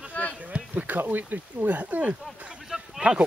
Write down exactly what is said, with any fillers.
We can't, we, we, we uh, can't go.